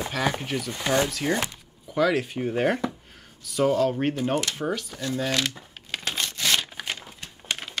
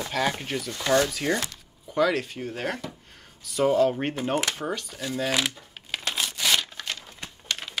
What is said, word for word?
packages of cards here. Quite a few there. So I'll read the note first, and then